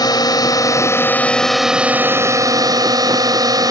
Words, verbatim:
(no speech)